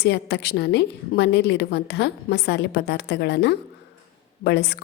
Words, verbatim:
ಆದ ತಕ್ಷಣವೇ ಮನೆಯಲ್ಲಿರುವಂತಹ ಮಸಾಲೆ ಪದಾರ್ಥಗಳನ್ನು ಬಳಸ್ಕೊ